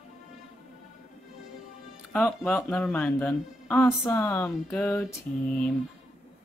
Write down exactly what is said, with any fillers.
Oh, well, never mind then. Awesome! Go team!